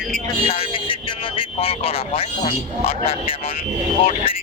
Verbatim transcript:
কিছু সার্ভিসের জন্য যে কল করা হয়, অর্থাৎ যেমন স্পোর্টস